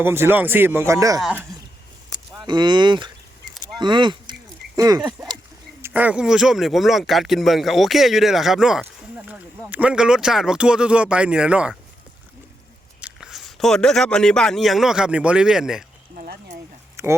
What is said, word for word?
ผมสิลองซีมมันก่อนเด้ออืมอืมอืมอ่าคุณผู้ชมนี่ผมลองกัดกินเบิ่งก็โอเคอยู่ได้ล่ะครับเนาะมันก็รสชาติบักทั่วทั่วไปนี่นะเนาะโทษเด้อครับอันนี้บ้านอีหยังเนาะครับนี่บริเวณเนี่ยมาลาดใหญ่ค่ะโอ้